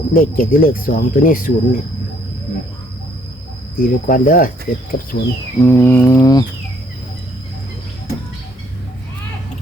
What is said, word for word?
เลขเจ็ดหรือเลขสองตัวนี้ศูนย์เนี่ยตีไปก่อนเด้อเจ็ดกับศูนย์อืม